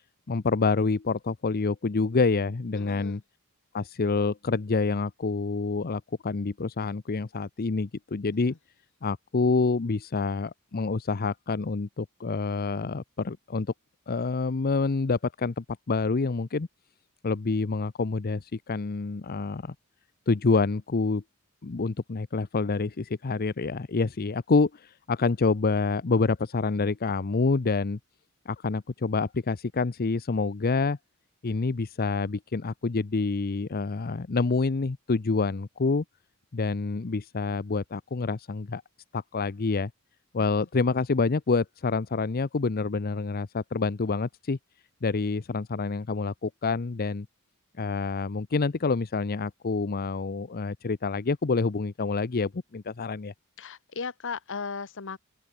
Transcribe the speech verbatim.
memperbarui portofolioku juga ya, dengan Mhm. hasil kerja yang aku lakukan di perusahaanku yang saat ini gitu. Jadi, aku bisa mengusahakan untuk, eee, per untuk, eee, mendapatkan tempat baru yang mungkin lebih mengakomodasikan, eee, tujuanku untuk naik level dari sisi karir ya. Iya sih, aku akan coba beberapa saran dari kamu dan akan aku coba aplikasikan sih. Semoga ini bisa bikin aku jadi, eee, nemuin nih tujuanku dan bisa buat aku ngerasa nggak stuck lagi ya. Well, terima kasih banyak buat saran-sarannya, aku bener-bener ngerasa terbantu banget sih dari saran-saran yang kamu lakukan dan, eee, mungkin nanti kalau misalnya aku mau, eee, cerita lagi, aku boleh hubungi kamu lagi ya buat minta saran ya? Iya Kak, eee, semak